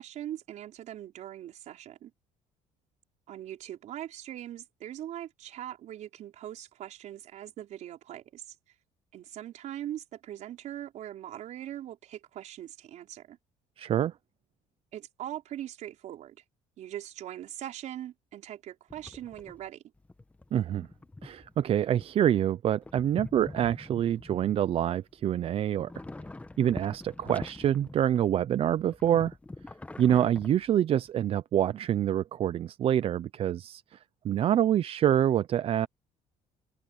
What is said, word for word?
questions and answer them during the session. On YouTube live streams, there's a live chat where you can post questions as the video plays, and sometimes the presenter or a moderator will pick questions to answer. Sure. It's all pretty straightforward. You just join the session and type your question when you're ready. hmm Okay, I hear you, but I've never actually joined a live Q and A or even asked a question during a webinar before. You know, I usually just end up watching the recordings later because I'm not always sure what to ask.